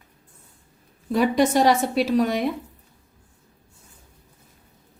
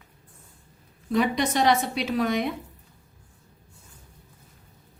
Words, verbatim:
घट्टसर असं पीठ मळूया.